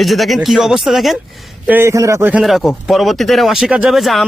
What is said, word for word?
এই যে দেখেন কি অবস্থা, দেখেন এখানে রাখো, এখানে রাখো, পরবর্তীতে এরা অস্বীকার যাবে যে